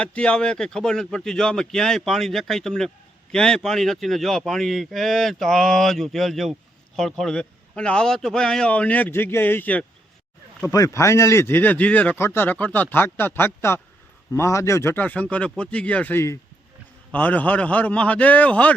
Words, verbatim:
આજથી આવે કંઈ ખબર નથી પડતી. જો આમાં ક્યાંય પાણી દેખાય તમને, ક્યાંય પાણી નથી ને જો પાણી એ તાજું તેલ જેવું ખળખળ. અને આવા તો ભાઈ અહીંયા અનેક જગ્યાએ છે. તો ભાઈ ફાઇનલી ધીરે ધીરે રખડતા રખડતા થાકતા થાકતા મહાદેવ જટાશંકરે પહોંચી ગયા છે. હર હર હર મહાદેવ હર.